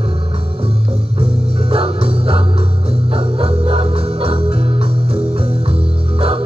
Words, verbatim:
(no speech)